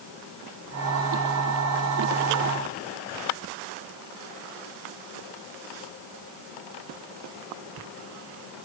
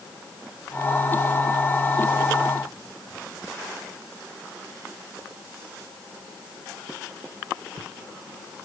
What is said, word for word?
(no speech)